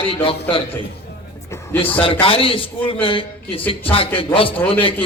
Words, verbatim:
Doctor थे। जिस सरकारी स्कूल में की शिक्षा के ध्वस्त होने की